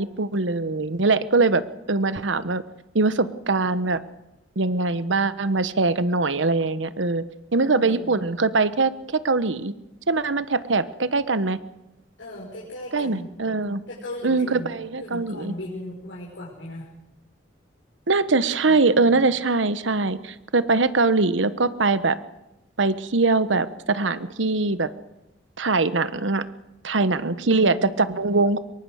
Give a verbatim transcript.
ญี่ปุ่นเลยนี่แหละก็เลยแบบเออมาถามแบบมีประสบการณ์แบบยังไงบ้างมาแชร์กันหน่อยอะไรอย่างเงี้ยเออยังไม่เคยไปญี่ปุ่นเคยไปแค่แค่เกาหลีใช่ไหมมันแถบแถบใกล้ๆกันไหมเออใกล้ๆกันใกล้ไหมเออแต่เกาหลีถึงอืมเคยไปแค่ถึงเกาหลี ก่อนบินไวกว่าไหมนะน่าจะใช่เออน่าจะใช่ใช่เคยไปแค่เกาหลีแล้วก็ไปแบบไปเที่ยวแบบสถานที่แบบถ่ายหนังอะถ่ายหนังพีเรียดจากจากวงวง